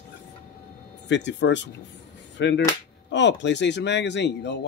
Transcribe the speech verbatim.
fifty-first Fender. Oh, PlayStation Magazine. You know